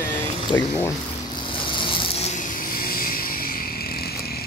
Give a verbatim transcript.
Take it more.